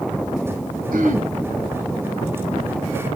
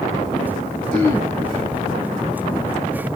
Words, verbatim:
Mm.